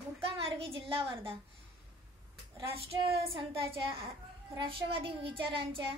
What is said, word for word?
मुक्कामार्गी जिल्हा वर्धा. राष्ट्रसंतांच्या राष्ट्रवादी विचारांच्या